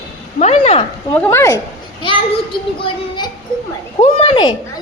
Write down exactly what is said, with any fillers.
মারে না? তোমাকে মারে? খুব মানে খুব মানে